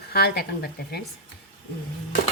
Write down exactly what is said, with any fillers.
ಹಾಲು ತಗೊಂಡು ಬರ್ತೆ ಫ್ರೆಂಡ್ಸ್.